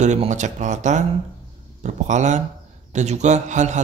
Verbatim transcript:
dari mengecek peralatan, perbekalan, dan juga hal-hal